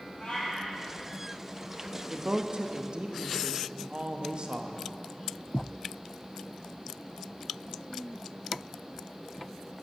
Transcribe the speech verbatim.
They both took a deep interest in all they saw.